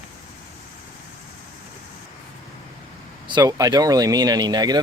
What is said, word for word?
So I don't really mean any negative.